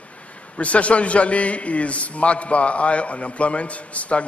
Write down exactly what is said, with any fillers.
Recession usually is marked by high unemployment, stagnant